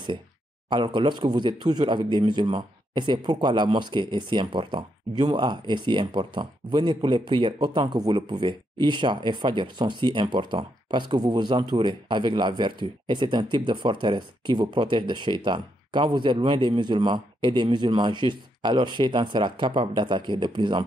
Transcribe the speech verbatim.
Alors que lorsque vous êtes toujours avec des musulmans, et c'est pourquoi la mosquée est si importante. Jumu'ah est si important. Venez pour les prières autant que vous le pouvez. Isha et Fajr sont si importants parce que vous vous entourez avec la vertu et c'est un type de forteresse qui vous protège de Shaitan. Quand vous êtes loin des musulmans et des musulmans justes, alors Shaitan sera capable d'attaquer de plus en plus.